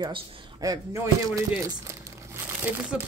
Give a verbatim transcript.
Gosh, I have no idea what it is. If it's a